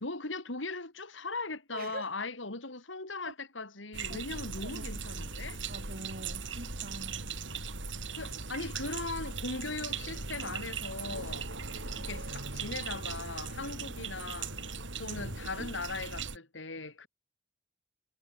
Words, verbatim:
너 그냥 독일에서 쭉 살아야겠다. 아이가 어느 정도 성장할 때까지. 왜냐면 너무 괜찮은데? 맞아, 진짜. 그, 아니, 그런 공교육 시스템 안에서 이렇게 딱 지내다가 한국이나 또는 다른 나라에 갔을 때